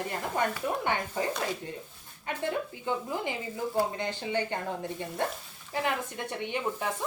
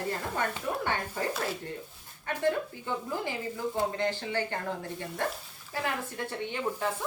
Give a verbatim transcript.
സാരിയാണ്. One two nine five rate വരും. അടുത്തൊരു പീകോക്ക് ബ്ലൂ നേവി ബ്ലൂ കോമ്പിനേഷനിലേക്കാണ് വന്നിരിക്കുന്നത്. ബനാറസിയുടെ ചെറിയ ബുട്ടാസ്